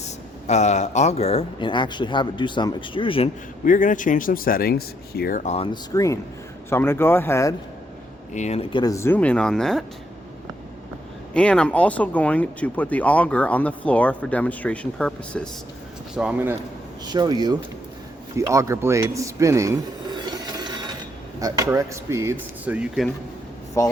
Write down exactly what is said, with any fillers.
uh, auger and actually have it do some extrusion, we are going to change some settings here on the screen. So I'm going to go ahead and get a zoom in on that. And I'm also going to put the auger on the floor for demonstration purposes. So I'm going to show you the auger blade spinning at correct speeds so you can